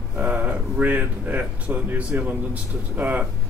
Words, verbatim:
uh, read at uh, New Zealand Institute, uh,